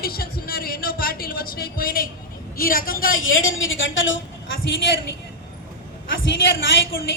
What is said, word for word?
Politicians ఉన్నారు, ఎన్నో పార్టీలు వచ్చినాయి పోయినాయి. ఈ రకంగా ఏడెనిమిది గంటలు ఆ సీనియర్ని ఆ సీనియర్ నాయకుడిని